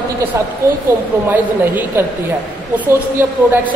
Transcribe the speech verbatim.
के साथ कोई कॉम्प्रोमाइज नहीं करती है। वो सोचती है प्रोडक्शन